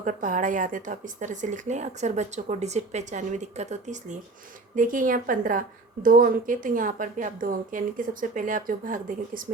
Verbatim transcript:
अगर पहाड़ा याद है तो आप इस तरह से लिख लें। अक्सर बच्चों को डिजिट पहचानने में दिक्कत होती है इसलिए। देखिए यहाँ पंद्रह दो अंक के, तो यहाँ पर भी आप दो अंक, यानी कि सबसे पहले आप जो भाग देंगे किसमें